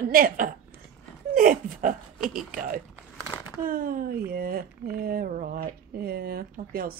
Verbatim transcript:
Never. Never. Here you go. Oh, yeah. Yeah, right. Yeah. I think I'll